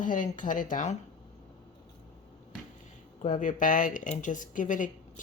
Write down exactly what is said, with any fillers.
Go ahead and cut it down. Grab your bag and just give it a